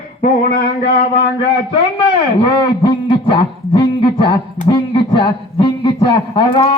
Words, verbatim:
போனாங்க வாங்க சொன்ன ஜிங்கிச்சா ஜிங்கிச்சா ஜிங்கிச்சா ஜிங்கிச்சா